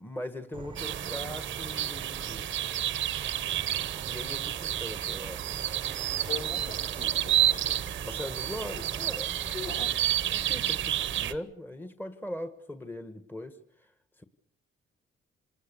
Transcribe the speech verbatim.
Mas ele tem um roteiro fraco e ele é consistente, eu acho. Passageiro de Glória? É, né? A gente pode falar sobre ele depois.